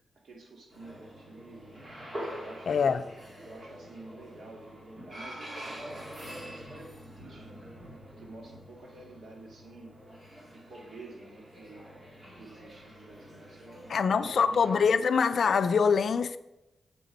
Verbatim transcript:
Aqueles fusquinhas antigos, eu acho, É, eu acho assim legal de lembrar, mas isso é só uma história triste, né? Que mostra um pouco a realidade assim de pobreza, né, que, que existe no Brasil. Isso é, não só a pobreza, mas a, a violência